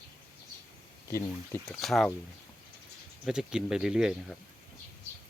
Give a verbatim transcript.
กินติดกับข้าวอยู่ก็จะกินไปเรื่อยๆนะครับ